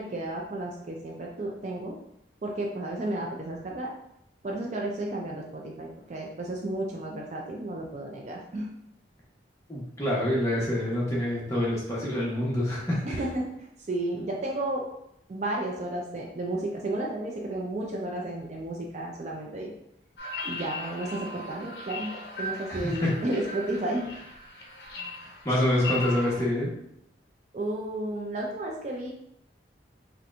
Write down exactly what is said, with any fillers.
quedaba con las que siempre tu- tengo, porque pues a veces me da pereza descargar. Por eso es que ahora estoy cambiando a Spotify, porque pues es mucho más versátil, no lo puedo negar. Claro, y la S D no tiene todo el espacio del mundo. Sí, ya tengo varias horas de, de música. Según la gente dice que tengo muchas horas en, en música solamente ahí. Y ya no me está soportando, claro. ¿Qué más así el, el Spotify? Más o menos cuántas horas tiene. Um, la última vez que vi